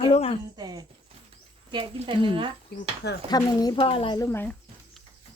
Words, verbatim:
ลูกอ่ะแต่แกะกินแต่เนื้อทำอย่างนี้เพราะอะไรรู้ไหม